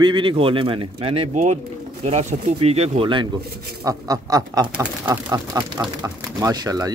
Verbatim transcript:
अभी भी नहीं खोलने मैंने मैंने बहुत ज़रा सत्तू पी के खोलना इनको। माशाल्लाह।